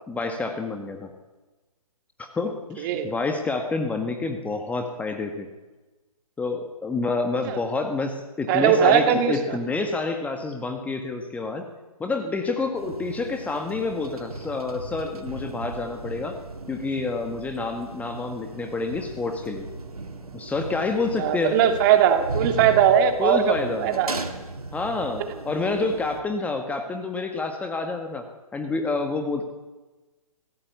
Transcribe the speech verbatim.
Vice captain बन गया था। ये वाइस कैप्टन बनने के बहुत फायदे थे। तो मैं मैं अच्छा बहुत मैं फायदा इतने उठाया सारे कभी उसका? इतने सारे क्लासेस बंक किए थे उसके बाद। मतलब टीचर को टीचर के सामने ही मैं बोलता था, "स- सर मुझे बाहर जाना पड़ेगा क्योंकि अ, मुझे नाम नाम वाम लिखने पड़ेंगे स्पोर्ट्स के लिए।" तो सर क्या ही बोल सकते हाँ, हैं। मतलब फायदा फुल फायदा है, फुल पावर का फुल फायदा। फायदा। हाँ, और मेरा जो कैप्टन था, कैप्टन तो मेरे क्लास तक आ जाता था। एंड वो बोल